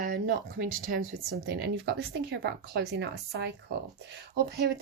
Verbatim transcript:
uh, not coming to terms with something. And you've got this thing here about closing out a cycle. Up here with